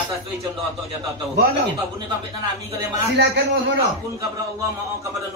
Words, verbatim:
atas tu contoh atau jatuh tahu. Kita pun tampil nami kalau mana. Silakan Mas Mono. Pun kepada Allah, mohon kepada